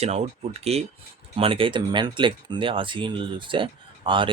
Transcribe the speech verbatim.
ఇచ్చిన అవుట్పుట్కి మనకైతే మెంటల్ ఎక్కుతుంది ఆ సీన్లు చూస్తే. ఆ